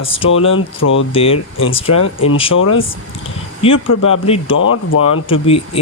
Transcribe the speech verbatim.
stolen through their insurance. You probably don't want to be